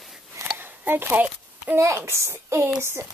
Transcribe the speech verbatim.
Okay, next is